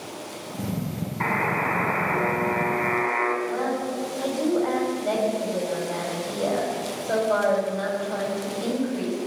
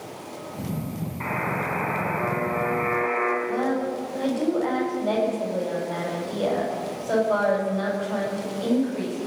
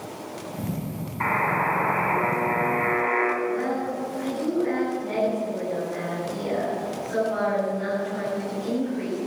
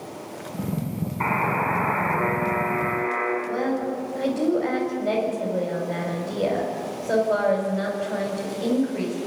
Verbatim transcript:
Well, we do ask that is a good idea, so far as not trying to increase